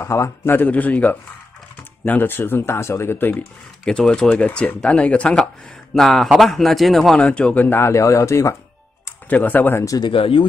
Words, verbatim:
好吧？那这个就是一个两者尺寸大小的一个对比，给各位做一个简单的一个参考。那好吧，那今天的话呢，就跟大家聊聊这一款这个赛博坦智的一个 U